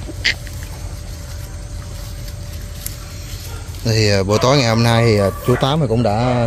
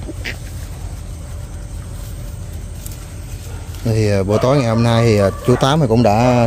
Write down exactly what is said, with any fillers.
Thì buổi tối ngày hôm nay thì chú Tám cũng đã